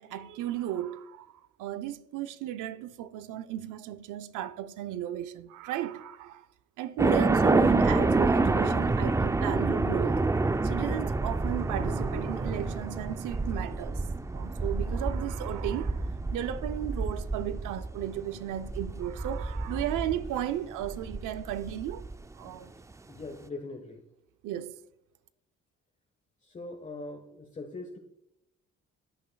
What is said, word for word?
actively vote. Uh, this pushed leader to focus on infrastructure, startups, and innovation, right? And Pune also known as education I T plan for growth. Citizens often participate in elections and civic matters. Uh, so, because of this voting, development in roads, public transport, education has improved. So, do you have any point? Uh, so you can continue. Uh, Yes, definitely. yes. So, uh, success